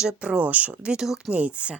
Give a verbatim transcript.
Прошу, відгукніться,